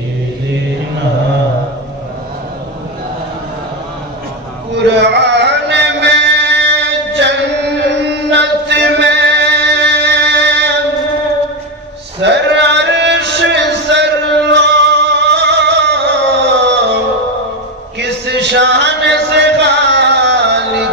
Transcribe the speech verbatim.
कुरान में जन्नत में सरअर्श सरलो किस शान से